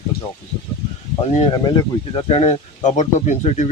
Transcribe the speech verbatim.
ऑफिसरचा आणि M L A पळय कित्याक तेणें ताबडतोब इन्सेंटिव्ह